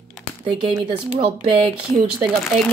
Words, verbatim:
they gave me this real big, huge thing of egg.